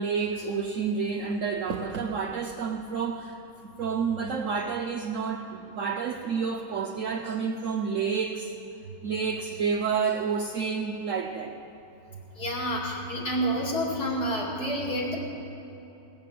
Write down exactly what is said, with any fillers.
lakes, ocean, rain, underground. मतलब waters come from from मतलब water is not water is free of cost. They are coming from lakes, lakes, river, ocean, like that. Yeah, and also from uh, we'll get